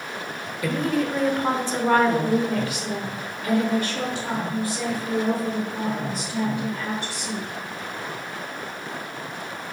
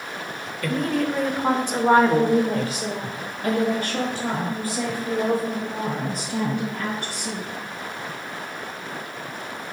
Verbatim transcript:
Immediately upon its arrival, we made sail, and in a short time we safely over the water and standing out to sea.